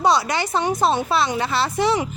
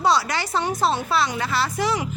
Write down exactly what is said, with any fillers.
เบาะได้ทั้งสองฝั่งนะคะซึ่ง